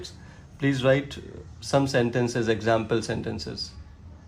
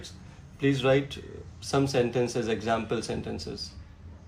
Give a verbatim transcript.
Please write some sentences, example sentences.